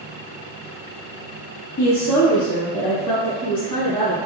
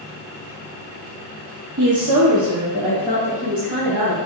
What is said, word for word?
He is so reserved that I felt that he was kind of out of